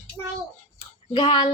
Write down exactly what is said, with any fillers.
घाल